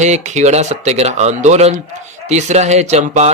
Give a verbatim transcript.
है खेड़ा सत्याग्रह आंदोलन, तीसरा है चंपारण